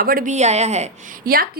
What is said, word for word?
भी आया है या